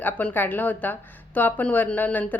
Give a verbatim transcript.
आपण काढला होता तो आपण वरनं नंतर